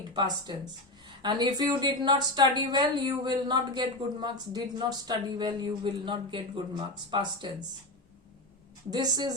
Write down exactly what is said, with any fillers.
past tense. And if you did not study well, you will not get good marks. Did not study well, you will not get good marks. Past tense. This is